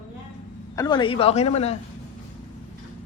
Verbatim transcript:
Ano ba na iba? Okay naman ah.